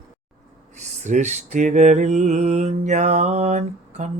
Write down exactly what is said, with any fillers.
സൃഷ്ടികളിൽ ഞാൻ കണ്ട